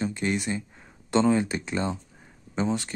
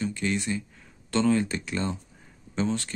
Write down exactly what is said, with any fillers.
que dice tono del teclado. Vemos que